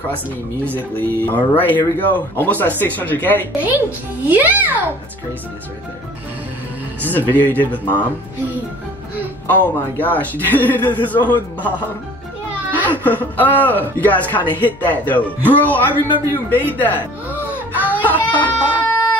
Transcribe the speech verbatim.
Crossing me musically. All right, here we go. Almost at six hundred K. Thank you. That's craziness right there. Is this a video you did with mom? Oh my gosh, you did this one with mom? Yeah. uh, you guys kind of hit that though. Bro, I remember you made that. Oh yeah.